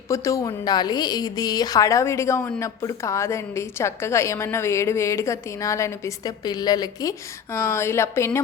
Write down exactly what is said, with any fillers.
తిప్పుతూ ఉండాలి. ఇది హడావిడిగా ఉన్నప్పుడు కాదండి, చక్కగా ఏమన్నా వేడి వేడిగా తినాలనిపిస్తే పిల్లలకి ఇలా పెన్నె